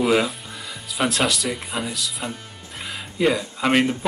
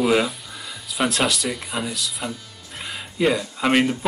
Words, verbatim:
It's fantastic, and it's fan yeah I mean the